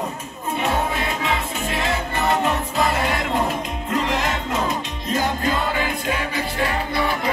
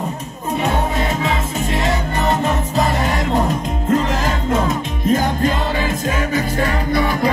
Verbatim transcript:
Nosisz jedną noc w Palermo, królewno, ja biorę ciebie ciemno.